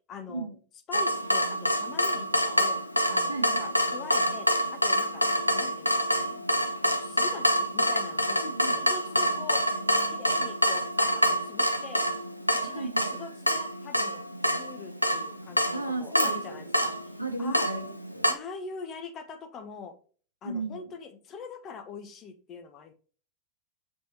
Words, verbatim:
あの、うん。スパイスと、あと玉ねぎとかを、あの、なんか加えて、あとなんか、なんていうの、すり鉢みたいなので、うんうん。一度こう、きれいにこう、ガーッと潰して、一度はいはい。一度で多分作るっていう感じのとああ、こあるじゃないですか。ありますああああいうやり方とかも、あの、ほんうん。とにそれだから美味しいっていうのもあり